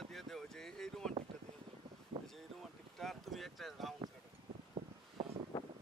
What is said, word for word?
দিয়ে দেও, যে এই রোমান্টিকটা দিয়ে দেও, যে এই রোমান্টিকটা তুমি একটা রাউন্ড কাটো।